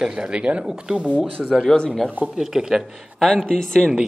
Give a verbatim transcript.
erkaklar degani. Uktubu, sizlar yozinglar, ko'p erkaklar. Anti, sen degani.